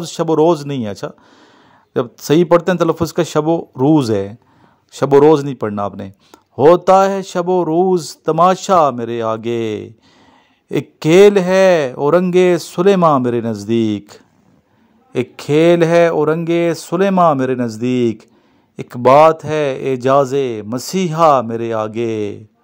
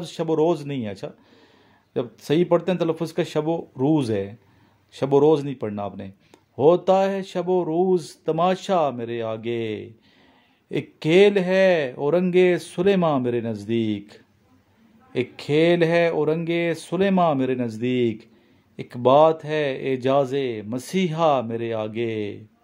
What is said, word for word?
शब रोज़ नहीं है। अच्छा, जब सही पढ़ते हैं तलफ़ुज़ का शब रोज़ है, शब रोज़ नहीं पढ़ना आपने। होता है शब रोज़ तमाशा मेरे आगे, एक खेल है औरंगे सुलेमा मेरे नज़दीक, एक खेल है औरंगे सुलेमा मेरे नज़दीक, एक बात है एजाज़े मसीहा मेरे आगे।